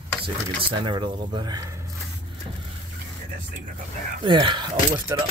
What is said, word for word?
See if we can center it a little better. Get this thing to go down. Yeah, I'll lift it up.